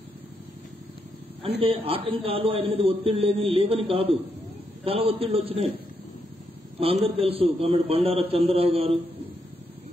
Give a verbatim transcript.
అంటే ఆటంకాలు ఆయన మీద ఒత్తిడి లేని లేవని కాదు, చాలా ఒత్తిళ్లు వచ్చినాయి. మా అందరూ తెలుసు. కామెడీ బండారు చంద్రరావు గారు